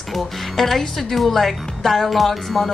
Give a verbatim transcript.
school. And I used to do like dialogues, monologues,